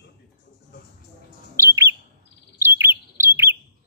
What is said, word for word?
(no speech)